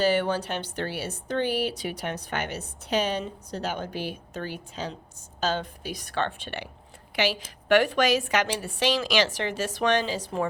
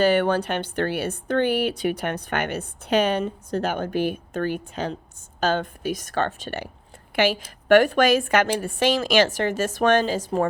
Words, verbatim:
So one times three is three, two times five is ten, so that would be three tenths of the scarf today. Okay, both ways got me the same answer. This one is more